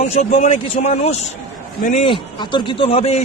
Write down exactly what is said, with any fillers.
সংসদ ভবনে কিছু মানুষ মানে আতর্কিতভাবে